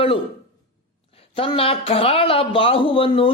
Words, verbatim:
ತನ್ನ ಕರಾಳ ಬಾಹುವನ್ನು